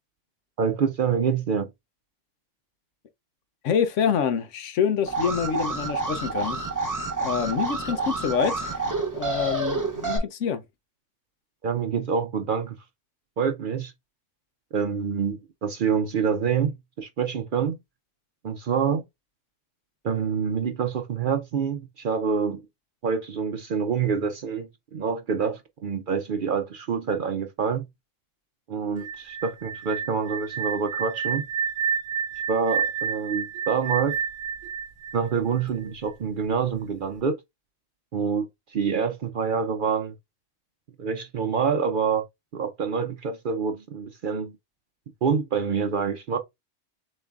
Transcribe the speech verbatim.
Hi Christian, wie geht's dir? Hey Ferhan, schön, dass wir mal wieder miteinander sprechen können. Ähm, mir geht's ganz gut soweit. Ähm, wie geht's dir? Ja, mir geht's auch gut, danke. Freut mich, ähm, dass wir uns wiedersehen, zu sprechen können. Und zwar, ähm, mir liegt was auf dem Herzen. Ich habe heute so ein bisschen rumgesessen, nachgedacht und da ist mir die alte Schulzeit eingefallen. Und ich dachte mir, vielleicht kann man so ein bisschen darüber quatschen. Ich war ähm, damals nach der Grundschule bin ich auf dem Gymnasium gelandet und die ersten paar Jahre waren recht normal, aber so ab der neunten Klasse wurde es ein bisschen bunt bei mir, sage ich mal.